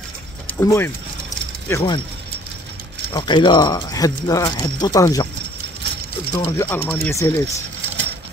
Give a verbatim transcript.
المهم اخوان وقيلا حدنا حدو طنجة الدور ديال المانيا سيليكس